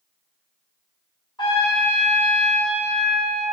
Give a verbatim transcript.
(no speech)